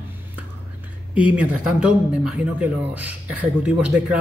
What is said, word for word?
Y mientras tanto, me imagino que los ejecutivos de